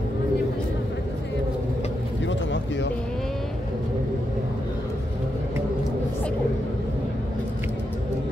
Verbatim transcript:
뒤로 좀 할게요. 네. 아이고.